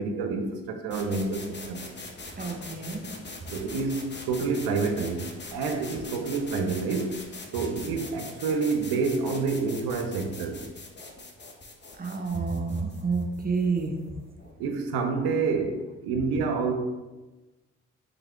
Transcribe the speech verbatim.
medical infrastructure or medical system. Okay. So it is totally privatized. As it is totally privatized, so it is actually based on the insurance sector. Oh, okay. If someday India or